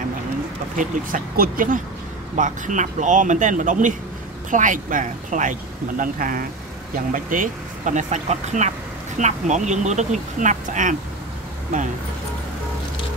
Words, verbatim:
mình tập hết được sạch cột chứ bà nạp lọ mình tên mà đóng đi play bà play mình đang thà dần bạch tế còn này sạch có nạp nạp món dương mưa đó nạp sạch ăn mà